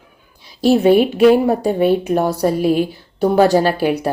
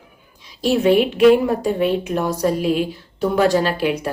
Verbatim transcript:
ಈ weight gain ಮತ್ತು weight loss ಅಲ್ಲಿ ತುಂಬ ಜನ ಕೇಳ್ತಾರೆ,